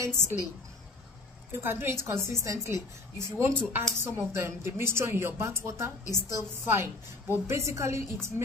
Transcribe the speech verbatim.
consistently. You can do it consistently. If you want to add some of them, the mixture in your bath water is still fine. But basically, it